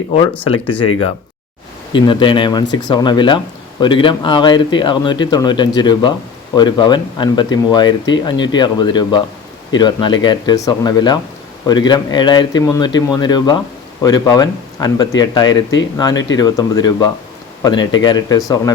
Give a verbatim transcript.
All select ചെയ്യുക. ഇന്നത്തെ nine one six സ്വർണ്ണ വില ഒരു ഗ്രാം ആറായിരത്തി അറുന്നൂറ്റി തൊണ്ണൂറ്റഞ്ച് രൂപ, ഒരു പവൻ അൻപത്തി മൂവായിരത്തി അഞ്ഞൂറ്റി അറുപത് രൂപ. ഇരുപത്തിനാല് ക്യാരറ്റ് സ്വർണ്ണവില ഒരു ഗ്രാം ഏഴായിരത്തി മുന്നൂറ്റി മൂന്ന് രൂപ, ഒരു പവൻ അൻപത്തി എട്ടായിരത്തി നാനൂറ്റി ഇരുപത്തൊമ്പത് രൂപ. പതിനെട്ട് ക്യാരറ്റ് സ്വർണ്ണ